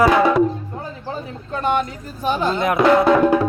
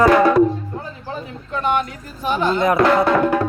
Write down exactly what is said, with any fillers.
ಮುಂದೆ ಎರಡು